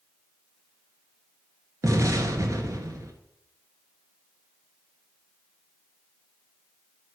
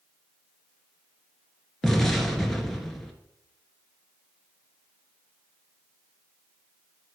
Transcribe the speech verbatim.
(no speech)